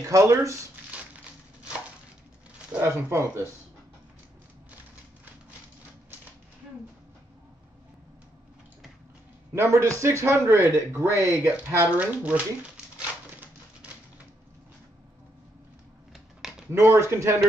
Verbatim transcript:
colors. Let's have some fun with this. Number to six hundred, Greg Pateryn, rookie. Norris contender.